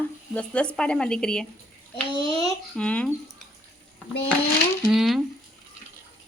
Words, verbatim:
દસ દસ પાડે માં દીકરીએ. એક હમ બે હમ